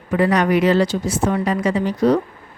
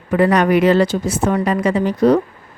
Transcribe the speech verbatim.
ఇప్పుడు నా వీడియోలో చూపిస్తూ ఉంటాను కదా మీకు.